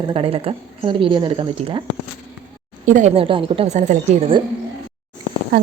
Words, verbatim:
കടയിലൊക്കെ അതുകൊണ്ട് വീഡിയോ ഒന്നും എടുക്കാൻ പറ്റിയില്ല. ഇതായിരുന്നു കേട്ടോ അനിക്കുട്ടി അവസാനം സെലക്ട് ചെയ്തത്.